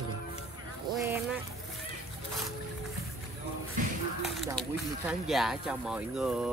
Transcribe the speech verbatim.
Em á. Chào quý vị khán giả, chào mọi người.